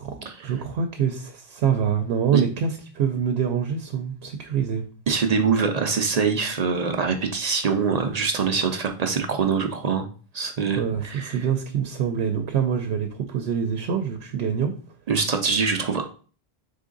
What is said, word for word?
Je crois que ç ça va. Normalement, les casques qui peuvent me déranger sont sécurisés. Il fait des moves assez safe, heu, à répétition, heu, juste en essayant de faire passer le chrono, je crois, hein. C'est Voilà, c'est c'est bien ce qui me semblait. Donc là, moi, je vais aller proposer les échanges vu que je suis gagnant. une stratégie que je trouve